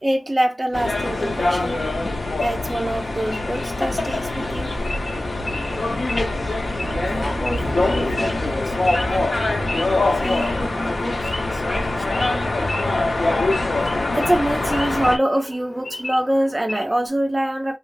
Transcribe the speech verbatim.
It left a lasting impression. It's one of those books that stays with you. Yeah, both of my favorite favorite books recently. It's a mix. I follow a few books bloggers and I also rely on